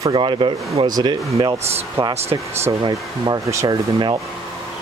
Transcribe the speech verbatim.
Forgot about was that it melts plastic, so my marker started to melt.